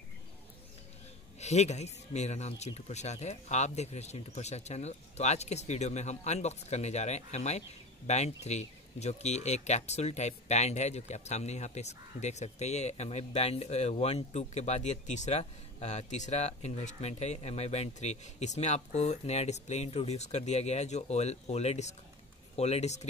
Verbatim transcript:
Hey guys, मेरा नाम चिंटू प्रसाद है। आप देख रहे हैं चिंटू प्रसाद चैनल। तो आज के इस वीडियो में हम अनबॉक्स करने जा रहे हैं एम आई बैंड थ्री, जो कि एक कैप्सूल टाइप बैंड है, जो कि आप सामने यहाँ पे देख सकते हैं। ये M I bend one two के बाद ये तीसरा तीसरा इन्वेस्टमेंट है एम आई बैंड थ्री। इसमें आपको नया डिस्प्ले इंट्रोड्यूस कर दिया गया है, जो ओलेड ओलेड स्क्रीन